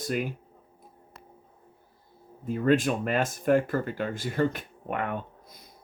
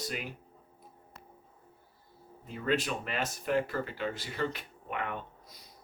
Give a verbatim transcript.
See? The original Mass Effect, Perfect Dark Zero. Wow.